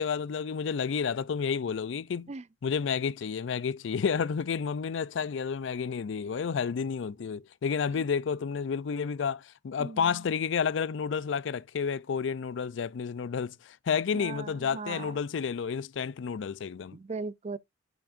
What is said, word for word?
बाद मतलब कि मुझे लग ही रहा था तुम यही बोलोगी कि मुझे मैगी चाहिए मैगी चाहिए और क्योंकि मम्मी ने अच्छा किया तुम्हें मैगी नहीं दी, वही वो हेल्दी नहीं होती हुई। लेकिन अभी देखो तुमने बिल्कुल ये भी कहा, अब पांच तरीके के अलग अलग नूडल्स ला के रखे हुए हैं, कोरियन नूडल्स, जापानीज नूडल्स, है कि नहीं, मतलब हाँ जाते हैं हाँ, नूडल्स ही ले लो, इंस्टेंट नूडल्स एकदम। बिल्कुल।